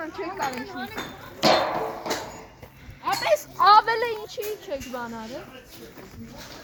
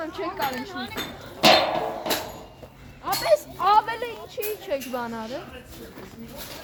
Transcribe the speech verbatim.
Çek kardeşim. Abi, abi ile çek çek bana.